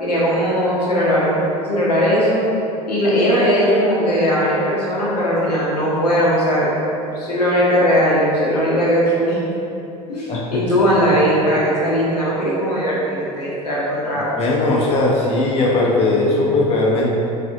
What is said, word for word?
Queríamos celebrar, celebrar eso. Y la- iban a ir como que a varias personas, pero al final no fueron. O sea, yo soy la única real, yo soy la única que fui. Y tú, Andarí, ¿para qué saliste? Nada más quería como divertirte, distraerte un rato. Bueno, o sea, sí, y aparte de eso, pues realmente